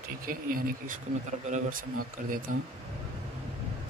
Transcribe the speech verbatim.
ठीक है, यानी कि इसको मैं थोड़ा बराबर से मार्क कर देता हूँ।